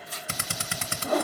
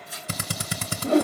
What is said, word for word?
(no speech)